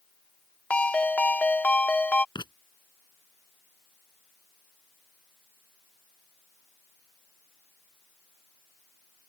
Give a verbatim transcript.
(no speech)